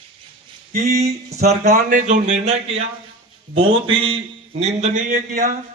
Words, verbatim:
कि सरकार ने जो निर्णय किया बहुत ही निंदनीय किया।